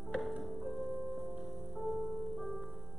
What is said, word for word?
(no speech)